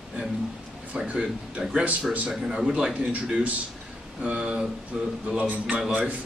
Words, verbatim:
And if I could digress for a second, I would like to introduce uh, the, the love of my life.